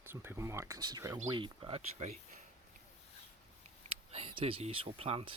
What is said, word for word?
Some people might consider it a weed, but actually it is a useful plant.